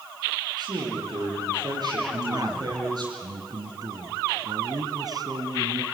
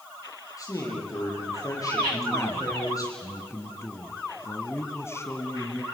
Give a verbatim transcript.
Seeing that there are infection in the areas, open the door, and we will show you